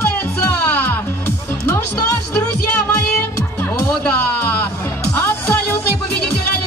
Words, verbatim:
Ну что ж, друзья мои, о да, абсолютный победитель.